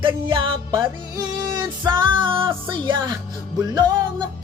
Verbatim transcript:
Kanya pa rin sa saya, bulong